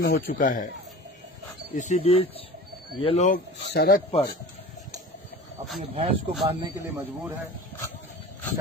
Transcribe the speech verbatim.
हो चुका है। इसी बीच ये लोग सड़क पर अपने भैंस को बांधने के लिए मजबूर है।